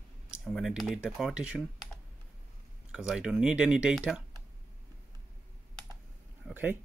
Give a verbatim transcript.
I'm going to delete the partition because I don't need any data. Okay,